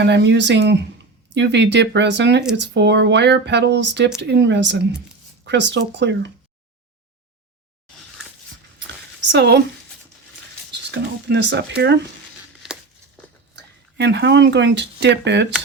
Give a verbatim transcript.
And I'm using U V dip resin. It's for wire petals dipped in resin, crystal clear. So, just going to open this up here. And how I'm going to dip it